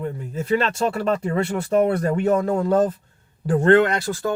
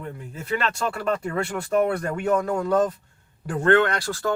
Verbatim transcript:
with me. If you're not talking about the original Star Wars that we all know and love, the real actual Star Wars,